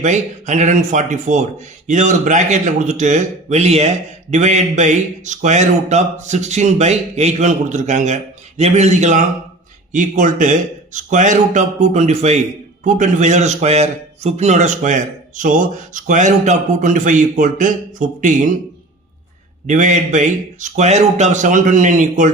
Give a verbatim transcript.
By hundred and forty four இதை ஒரு ப்ராக்கெட்டில் கொடுத்துட்டு வெளியே divide by square root of sixteen by eight one கொடுத்துருக்காங்க. இது எப்படி எழுதிக்கலாம்? Equal to square root of two twenty five two twenty five இதோட square ஃபிஃப்டீனோட square. So square root of two twenty five equal to fifteen divide by square root of seven twenty nine equal